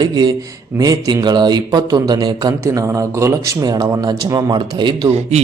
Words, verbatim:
ಗೆ ಮೇ ತಿಂಗಳ ಇಪ್ಪತ್ತೊಂದನೇ ಕಂತಿನ ಹಣ ಗೃಹಲಕ್ಷ್ಮಿ ಹಣವನ್ನು ಜಮಾ ಮಾಡ್ತಾ ಇದ್ದು ಈ